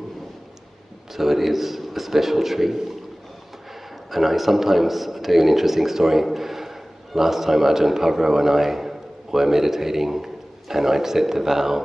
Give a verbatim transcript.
So it is a special tree. And I sometimes, I'll tell you an interesting story. Last time Ajahn Pavro and I were meditating, and I'd set the vow